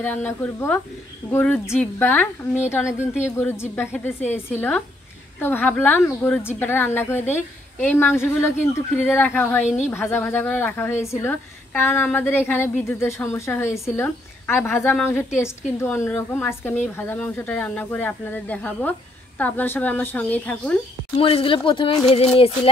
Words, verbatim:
রান্না করব গরুর জিব্বা। মেয়েটা অনেকদিন থেকে গরুর জিব্বা খেতে চেয়েছিল, তো ভাবলাম গরুর জিব্বাটা রান্না করে দেই। এই মাংসগুলো কিন্তু ফ্রিজে রাখা হয়নি, ভাজা ভাজা করে রাখা হয়েছিল, কারণ আমাদের এখানে বিদ্যুতের সমস্যা হয়েছিল। আর ভাজা মাংসের টেস্ট কিন্তু অন্যরকম। আজকে আমি এই ভাজা মাংসটা রান্না করে আপনাদের দেখাবো, তো আপনারা সবাই আমার সঙ্গেই থাকুন। মরিচগুলো প্রথমে ভেজে নিয়েছিলাম।